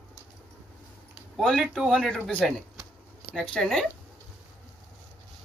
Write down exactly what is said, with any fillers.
Only two hundred rupees అండి. Next అండి